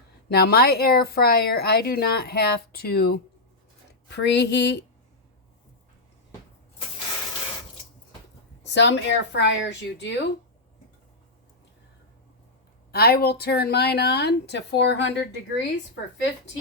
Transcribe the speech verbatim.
Now my air fryer, I do not have to preheat. Some air fryers you do. I will turn mine on to four hundred degrees for fifteen